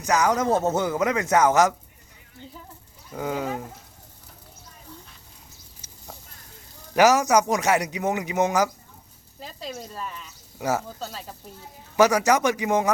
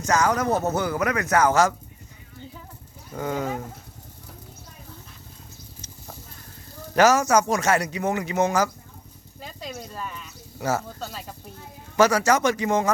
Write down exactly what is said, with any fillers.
สาวนะบวกบอกเพิ่งก็ไม่ได้เป็นสาวครับเออแล้วสาวปนขายถึงกี่โมงถึงกี่โมงครับแล้วแต่เวลาเปิดตอนไหนกับปีเปิดตอนเช้าเปิดกี่โมงครับ